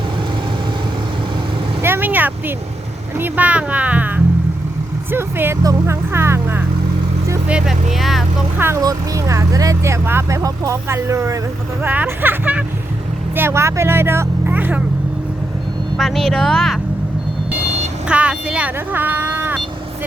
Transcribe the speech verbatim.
เนี่ยไม่อยากติดอันนี้บ้างอ่ะชื่อเฟซตรงข้างๆอ่ะชื่อเฟซแบบนี้ตรงข้างรถมิ่งอ่ะจะได้แจกว้าไปพร้อมๆกันเลยเป็นโฟโต้ร้านแจกว้าไปเลยเด้อปานี่เด้อค่ะสิแล้วนะคะ